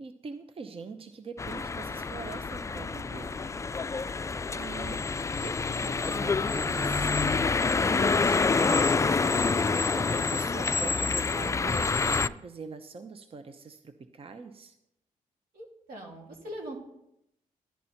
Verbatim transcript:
E tem muita gente que depende dessas florestas para a preservação das florestas tropicais. Então, você levantou